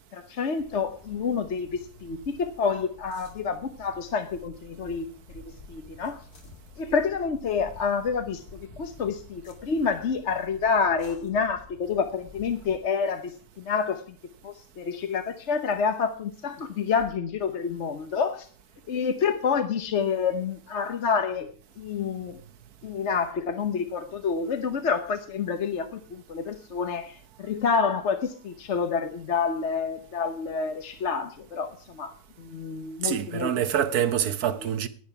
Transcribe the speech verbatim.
tracciamento in uno dei vestiti che poi aveva buttato, sai, in quei contenitori per i vestiti, no? E praticamente aveva visto che questo vestito, prima di arrivare in Africa, dove apparentemente era destinato affinché fosse riciclato, eccetera, aveva fatto un sacco di viaggi in giro per il mondo e per poi, dice, mh, arrivare in, in Africa, non mi ricordo dove, dove però poi sembra che lì a quel punto le persone ricavano qualche spicciolo dal, dal- dal riciclaggio, però insomma, mh, Sì, molto però nel molto... frattempo si è fatto un giro